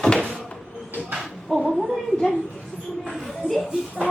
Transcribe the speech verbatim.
O, huwag mo na yun dyan. Hindi, dito.